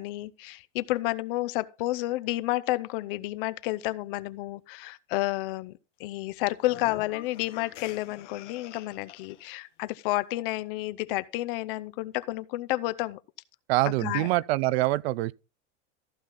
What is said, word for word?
నీ ఇప్పుడు మనము సపోజ్ డీమార్ట్ అనుకోండి. డీమార్ట్‌కెళ్తాము మనము ఆహ్, ఈ సరుకులు కావాలని డీమార్ట్‌కెళ్ళామనుకోండి. ఇంకా మనకి అది ఫార్టీ నైన్ ఇది థర్టీ నైన్ అనుకుంటా కొనుక్కుంటా పోతాము. ఆ కాదు. కా డీమార్ట్ అన్నారు గాబట్టి ఒక విష్